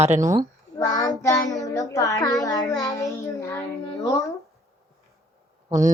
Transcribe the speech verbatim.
వారను వాగ్దానములో పాడివాడనైనను